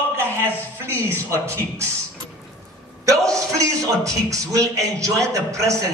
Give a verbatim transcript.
longer has fleas or ticks. Those fleas or ticks will enjoy the presence